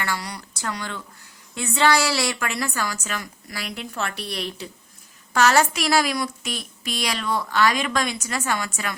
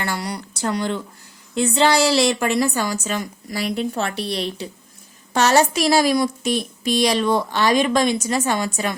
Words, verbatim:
కారణము చమురు. ఇజ్రాయెల్ ఏర్పడిన సంవత్సరం నైన్టీన్ ఫార్టీ ఎయిట్. పాలస్తీనా విముక్తి పిఎల్ఓ ఆవిర్భవించిన సంవత్సరం